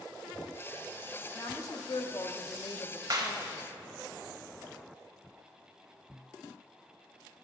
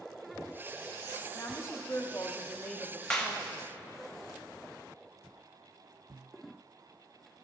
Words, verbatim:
Now Missus Birdboss is in need of a partner.